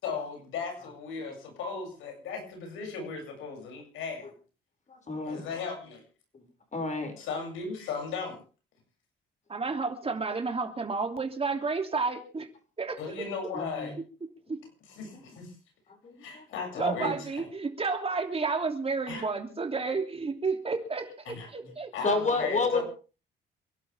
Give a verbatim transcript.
So that's what we're supposed to, that's the position we're supposed to have mm-hmm. as a helpmate. All right. Some do, some don't. I might help somebody. I might help him all the way to that gravesite. Well, you know why? Don't mind me. Don't mind me. I was married once, okay? So what? What would?